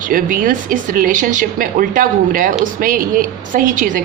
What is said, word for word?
wheels इस relationship में उल्टा घूम रहा है उसमें ये सही चीज़ें